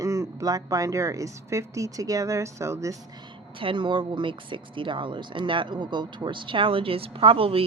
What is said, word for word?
in black binder is fifty together, so this ten more will make sixty dollars, and that will go towards challenges, probably